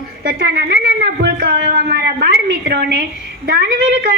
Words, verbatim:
તથા નાના નાના ભૂલકાઓ એવા મારા બાળ મિત્રોને દાનવીર